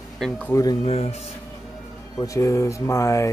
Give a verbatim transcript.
including this, which is my